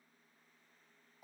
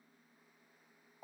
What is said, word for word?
(no speech)